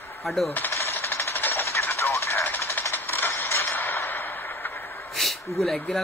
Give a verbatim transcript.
Aduh. Gue lagi